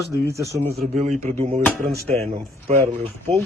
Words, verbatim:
Дивіться, що ми зробили і придумали з кронштейном. Вперли в пол